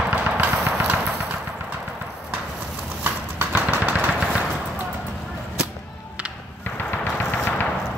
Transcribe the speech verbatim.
(no speech)